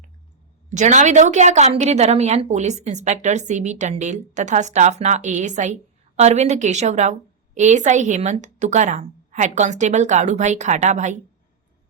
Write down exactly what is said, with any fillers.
જણાવી દઉં કે આ કામગીરી દરમિયાન પોલીસ ઇન્સ્પેક્ટર સીબી ટંડેલ તથા સ્ટાફના ASI Arvind Keshavrao, ASI Hemant Tukaram, head constable Kalubhai ખાટાભાઈ,